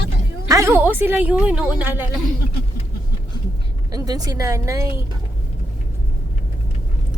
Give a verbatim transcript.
Ay, oo, sila yun. Oo, naalala ko. Nandun si nanay.